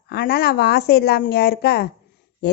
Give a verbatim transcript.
ஆனால் அவள் ஆசை இல்லாமல் இருக்கா?